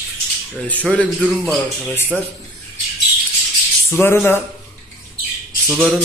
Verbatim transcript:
Ee, şöyle bir durum var arkadaşlar. Sularına sularına